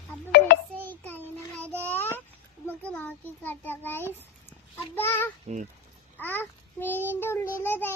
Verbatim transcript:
അപ്പൊ ഫിഷ് കഴിയുന്ന വരെ നമുക്ക് നോക്കിക്കോട്ടെ ഗൈസ്. അപ്പൊ ആ മീനിന്റെ ഉള്ളില്